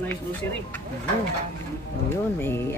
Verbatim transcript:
Nice grocery. Mm-hmm. Ayun, may